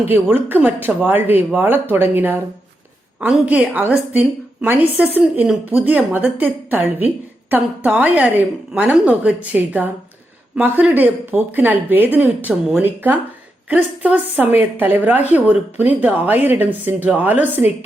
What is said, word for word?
அங்கே ஒழுக்கமற்ற வாழ்வை வாழத் தொடங்கினார். அங்கே அகஸ்தின் மனிசசன் என்னும் புதிய மதத்தை தழுவி தம் தாயாரை மனம் நோகச் செய்தார். மகளுடைய போக்கினால் வேதனையுற்ற மோனிகா கிறிஸ்தவ சமய தலைவராகிய ஒரு புனித ஆயரிடம் சென்று ஆலோசனை